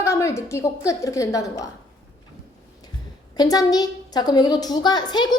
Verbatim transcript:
감을 느끼고 끝 이렇게 된다는 거야. 괜찮니? 자, 그럼 여기도 두 가, 세 군